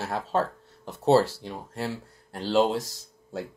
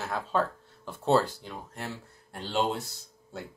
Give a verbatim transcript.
have heart. Of course, you know, him and Lois, like,